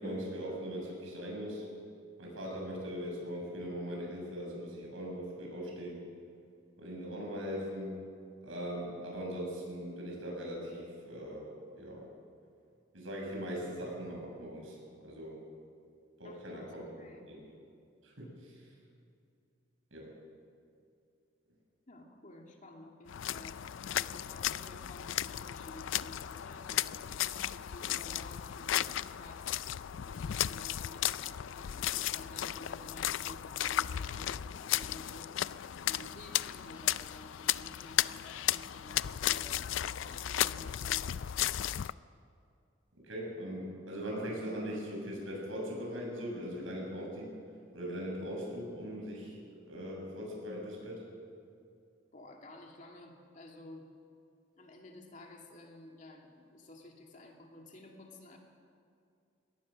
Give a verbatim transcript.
Morgens früh aufstehen, wenn es wirklich sein muss. Mein Vater möchte jetzt morgen früh nochmal meine Hilfe, also muss ich auch nochmal früh aufstehen und ihm auch nochmal helfen. Ähm, aber ansonsten bin ich da relativ, äh, ja, wie sage ich, die meisten Sachen noch morgens. Also braucht keiner kommen. Ja. Ja, cool, spannend auf jeden Fall. Okay, ähm, also wann fängst du an, dich so fürs Bett vorzubereiten? So, also wie lange braucht die? Oder wie lange brauchst du, um dich äh, vorzubereiten fürs Bett? Boah, gar nicht lange. Also am Ende des Tages ähm, ja, ist das Wichtigste einfach nur Zähne putzen.